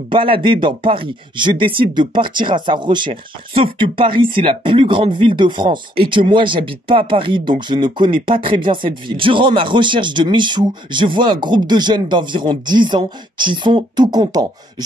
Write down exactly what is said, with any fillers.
balader dans Paris. Je décide de partir à sa recherche. Sauf que Paris, c'est la plus grande ville de France. Et que moi, j'habite pas à Paris, donc je ne connais pas très bien cette ville. Durant ma recherche de Michou, je vois un groupe de jeunes d'environ dix ans qui sont tout contents.